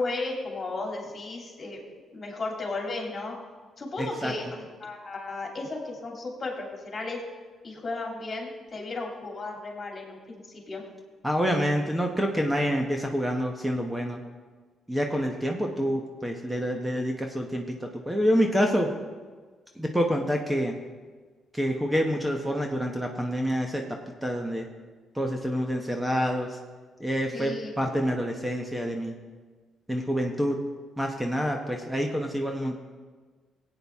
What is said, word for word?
Pues, como vos decís, eh, mejor te volvés, ¿no? Supongo Exacto. que a esos que son súper profesionales y juegan bien, debieron jugar re mal en un principio. Ah, obviamente, no creo que nadie empieza jugando siendo bueno. Y ya con el tiempo tú pues le, le dedicas tu tiempito a tu juego. Yo en mi caso, te puedo contar que, que jugué mucho de Fortnite durante la pandemia, esa etapita donde todos estuvimos encerrados. Eh, fue Sí. parte de mi adolescencia, de mi, de mi juventud, más que nada, pues ahí conocí igual un,